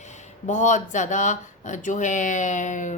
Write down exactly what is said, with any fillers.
बहुत ज़्यादा जो है